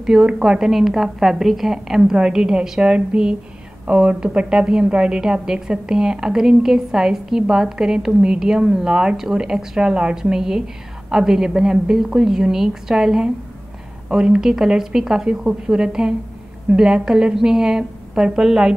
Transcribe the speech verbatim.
Pure cotton इनका fabric है, embroidered है, शर्ट भी और दुपट्टा भी एम्ब्रॉयडर्ड है, आप देख सकते हैं। अगर इनके साइज़ की बात करें तो मीडियम, लार्ज और एक्स्ट्रा लार्ज में ये अवेलेबल हैं। बिल्कुल यूनिक स्टाइल है और इनके कलर्स भी काफ़ी खूबसूरत हैं। ब्लैक कलर में है, पर्पल लाइट